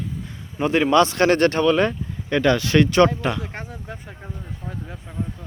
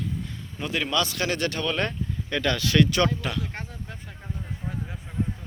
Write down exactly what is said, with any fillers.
নদীর মাঝখানে যেটা বলে এটা সেই চরটা।